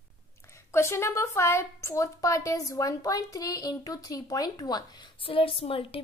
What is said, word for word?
Question number five, fourth part is one point three into three point one. So let's multiply